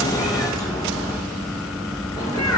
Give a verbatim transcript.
(no speech)